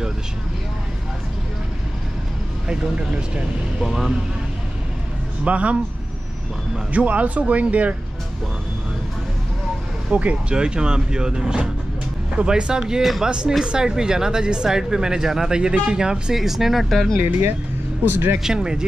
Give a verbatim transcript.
I don't understand. Baham. Baham. You also going there? Okay. जय के माम पियादे mission. तो भाई साहब ये बस ने इस साइड पे जाना था जिस साइड पे मैंने जाना था. ये देखिए यहाँ से इसने ना टर्न ले लिया है उस डायरेक्शन में.